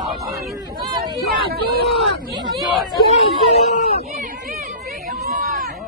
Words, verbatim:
Viador! Viador!